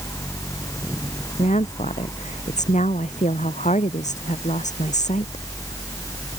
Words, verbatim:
Grandfather, it's now I feel how hard it is to have lost my sight.